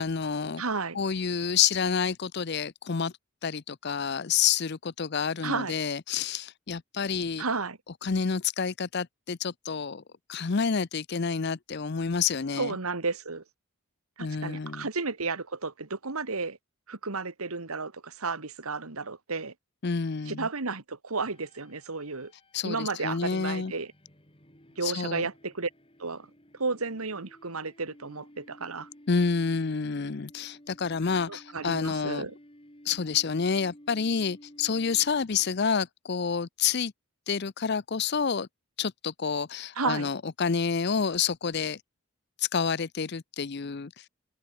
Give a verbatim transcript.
あの、はい。こういう知らないことで困ったりとかすることがあるのはい。で、やっぱりはい。お金の使い方ってちょっと考えないといけないなって思いますよね。そうなんです。う確かに、あん。初めてやることってどこまで含まれてるんだろうとか、サービスがあるんだろうって、う調ん。べないと怖いですよね、そういう、今まそうですよで当たり前ね。で、業者がやそう。ってくれることは、当然のように含まれてると思ってたから。うーん。だからまあ、分かりあの、ます。そうですよね。やっぱりそういうサービスがこうついてるからこそ、ちょっとこう、あはい。の、お金をそこで使われてるっていう